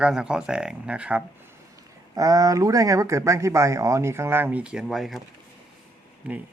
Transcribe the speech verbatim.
การสังเคราะห์แสงนะครับรู้ได้ไงว่าเกิดแป้งที่ใบอ๋อนี่ข้างล่างมีเขียนไว้ครับนี่